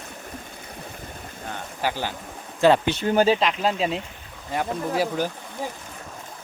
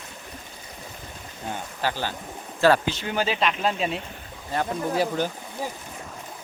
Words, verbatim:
हां टाकला. चला पिशवीमध्ये टाकला त्याने. आपण बघूया पुढं.